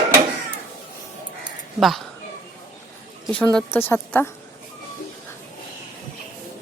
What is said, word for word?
বাহ, কি সুন্দর তো ছাদটা।